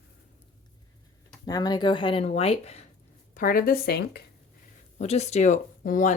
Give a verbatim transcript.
Now I'm going to go ahead and wipe part of the sink. We'll just do one